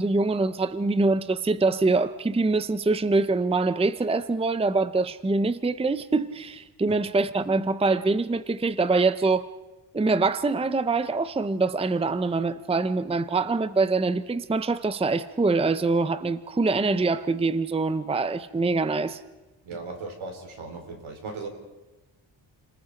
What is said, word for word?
so jung und uns hat irgendwie nur interessiert, dass sie Pipi müssen zwischendurch und mal eine Brezel essen wollen, aber das Spiel nicht wirklich. Dementsprechend hat mein Papa halt wenig mitgekriegt, aber jetzt so im Erwachsenenalter war ich auch schon das ein oder andere Mal mit, vor allen Dingen mit meinem Partner mit bei seiner Lieblingsmannschaft, das war echt cool. Also hat eine coole Energy abgegeben so und war echt mega nice. Ja, macht doch Spaß zu schauen auf jeden Fall. Ich mache das auch